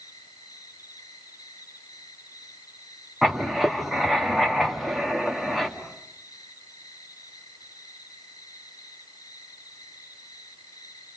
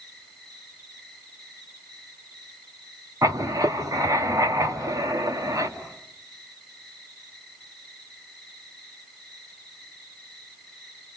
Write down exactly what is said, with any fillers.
(no speech)